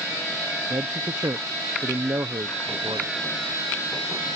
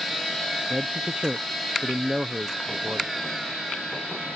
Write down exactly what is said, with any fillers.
Register to search, but in no hurry to report.